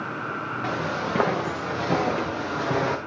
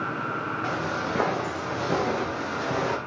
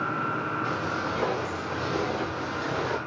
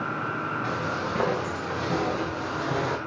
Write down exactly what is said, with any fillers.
(no speech)